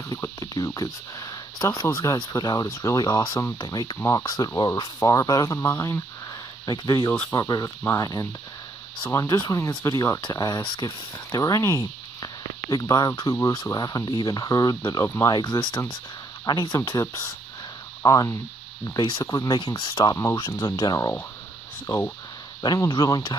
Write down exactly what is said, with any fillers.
exactly what they do, because stuff those guys put out is really awesome. They make mocks that are far better than mine, make videos far better than mine, and so I'm just putting this video out to ask if there were any big biotubers who haven't even heard that of my existence. I need some tips on basically making stop motions in general. So if anyone's willing to